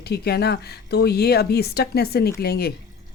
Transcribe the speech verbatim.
ठीक है ना। तो ये अभी स्टकनेस से निकलेंगे।